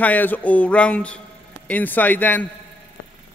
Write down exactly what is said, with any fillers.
tyres all round inside then,